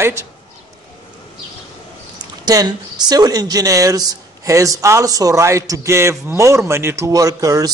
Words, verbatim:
right? ten, civil engineers has also right to give more money to workers